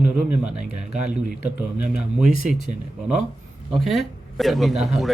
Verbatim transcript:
တို့မြန်မာနိုင်ငံကလူတွေတော်တော်များများမွေးစိတ်ခြင်းတယ်ပေါ့နော်โอเค